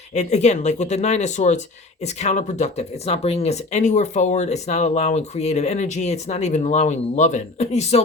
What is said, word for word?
And again, like with the Nine of Swords, it's counterproductive. It's not bringing us anywhere forward. It's not allowing creative energy. It's not even allowing love in. So